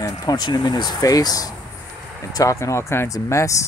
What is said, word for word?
and punching him in his face and talking all kinds of mess.